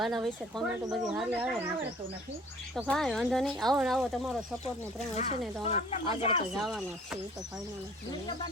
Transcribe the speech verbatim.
આના વિશે કોમેન્ટો બધી સારી આવે ને તો કાંઈ વાંધો નહીં. આવો ને આવો તમારો સપોર્ટ ને પ્રેમ હશે ને તો અમે આગળ તો જવાના છીએ, તો ફાઇનલ નથી.